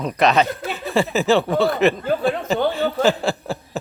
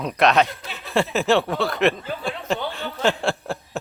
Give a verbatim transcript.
กายยกบ่ขึ้นยกขึ้นต้องสูงยกขึ้น